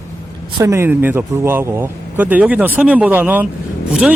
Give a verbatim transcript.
서면임에도 불구하고. 근데 여기는 서면보다는 부전